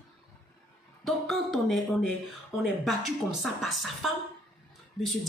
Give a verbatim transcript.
Donc quand on est, on est, on est battu comme ça par sa femme, monsieur